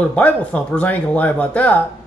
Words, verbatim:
Bible thumpers, I ain't gonna lie about that.